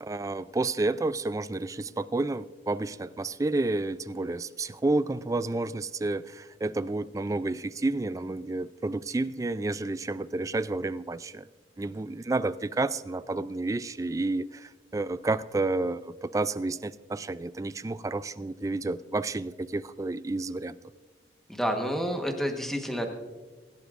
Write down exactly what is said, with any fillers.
А, после этого всё можно решить спокойно в обычной атмосфере, тем более с психологом по возможности. Это будет намного эффективнее, намного продуктивнее, нежели чем это решать во время матча. Не бу не надо отвлекаться на подобные вещи и, э, как-то пытаться выяснять отношения. Это ни к чему хорошему не приведет. Вообще ни в каких, э, из вариантов. Да, ну, это действительно